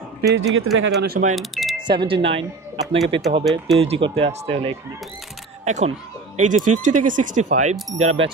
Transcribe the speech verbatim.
PhD ক্ষেত্রে দেখা যায় অনেক সময় সেভেন্টি নাইন আপনাকে পেতে হবে পিএইচডি করতে আসতে হলে এখানে। এখন এই যে ফিফটি থেকে সিক্সটি ফাইভ যারা ব্যাচ